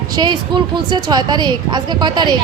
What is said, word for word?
সেই স্কুল খুলছে ছয় তারিখ, আজকে কয় তারিখ?